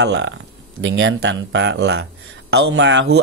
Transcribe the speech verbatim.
la dengan tanpa la. Au ma'ahu